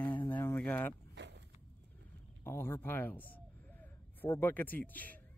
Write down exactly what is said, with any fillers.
And then we got all her piles. Four buckets each.